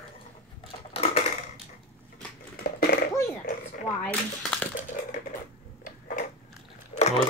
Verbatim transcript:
Poison squad. What was